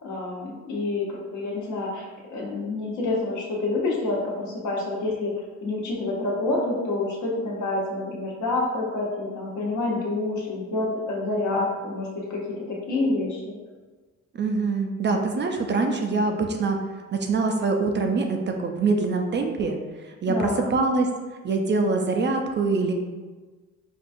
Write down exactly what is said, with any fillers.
Ам, и как бы, я не знаю, э, мне интересно, вот что ты любишь делать, как просыпаешься? Вот если не учитывать работу, то что тебе нравится, например, завтракать или там принимать душ, или делать, э, зарядку, может быть, какие-то такие вещи? Мгм. Да, ты знаешь, вот раньше я обычно начинала свое утро ме э, такое в медленном темпе. Я Да. просыпалась, я делала зарядку или